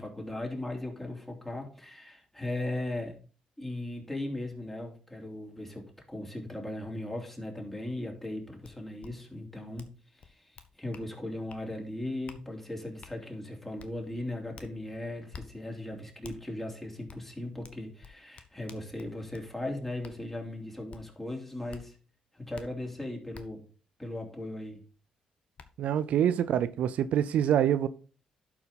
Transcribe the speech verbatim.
faculdade, mas eu quero focar é, em T I mesmo, né? Eu quero ver se eu consigo trabalhar em home office, né, também, e a T I proporciona isso, então eu vou escolher uma área ali, pode ser essa de site que você falou ali, né? H T M L, C S S, JavaScript, eu já sei assim por cima, porque é, você, você faz, né? E você já me disse algumas coisas, mas eu te agradeço aí pelo, pelo apoio aí. Não, que isso, cara, que você precisa aí, eu vou